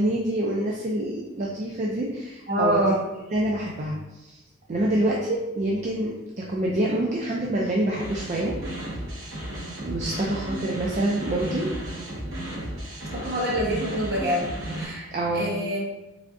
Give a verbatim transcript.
هنيدي والناس اللطيفة دي. اه دي اه اللي انا بحبها. انما دلوقتي يمكن ككوميديا ممكن حمدة مرغني بحبه شوية. مصطفى خاطر مثلا ممكن. مصطفى خاطر لذيذ، ممكن بجد. او إيه،